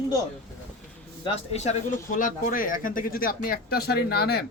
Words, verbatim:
সুন্দর। জাস্ট এই শাড়িগুলো খোলার পরে এখান থেকে যদি আপনি একটা শাড়ি না নেন